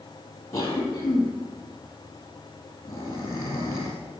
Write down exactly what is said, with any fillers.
(no speech)